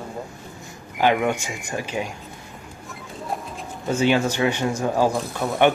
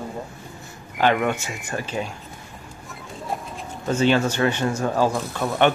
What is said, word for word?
I rotate, okay. What's the youngest versions of album cover?